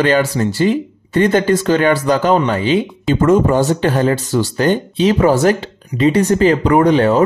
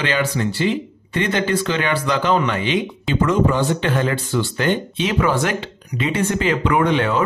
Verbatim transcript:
Square yards నుంచి three thirty square yards దాకా ఉన్నాయి. ఇప్పుడు ప్రాజెక్ట్ హైలైట్స్ చూస్తే ఈ ప్రాజెక్ట్ డిటిసిపి అప్రూవ్డ్ లేఅవుట్